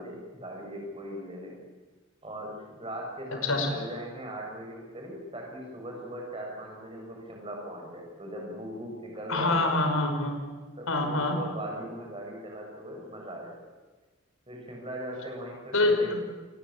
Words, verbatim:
गाड़ी एक कोई ले ले, और रात के अच्छा समय अच्छा। चल जाएंगे आठ बजे के करीब, ताकि सुबह सुबह चार पाँच बजे हम लोग शिमला पहुंच जाए, तो जब धूप धूप निकल हाँ जाए हाँ हाँ हाँ तब हाँ सुबह सुबह हाँ। बारिश में गाड़ी चलाते हुए मजा आ जाए। फिर शिमला जाते वहीं पे तो फिर